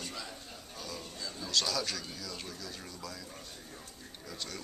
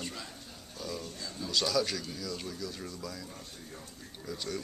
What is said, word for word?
uh, massaging as we go through the band. It's, it